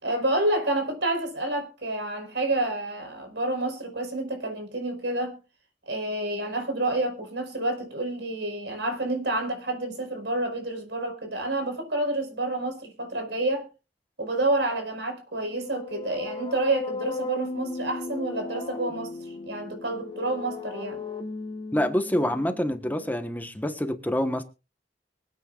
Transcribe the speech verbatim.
أه بقول لك انا كنت عايزه اسالك عن حاجه بره مصر. كويس ان انت كلمتني وكده. أه يعني اخد رايك وفي نفس الوقت تقول لي. انا عارفه ان انت عندك حد مسافر بره بيدرس بره وكده. انا بفكر ادرس بره مصر الفتره الجايه وبدور على جامعات كويسه وكده. يعني انت رايك الدراسه بره في مصر احسن ولا الدراسه جوه مصر؟ يعني دكتوراه وماستر يعني. لا، بصي، هو عامة الدراسة يعني مش بس دكتوراه وماستر.